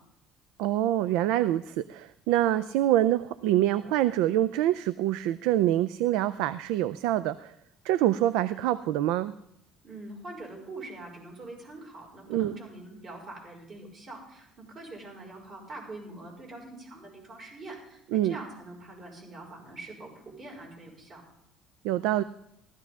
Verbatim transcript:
哦，原来如此。那新闻的里面患者用真实故事证明新疗法是有效的，这种说法是靠谱的吗？嗯，患者的故事呀，只能作为参考，那不能嗯，证明疗法的一定有效。那科学上呢，要靠大规模、对照性强的临床试验，哎，这样嗯，才能判断新疗法呢是否普遍安全有效。有道理。